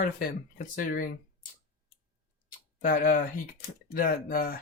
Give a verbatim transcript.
of him, considering that uh he that uh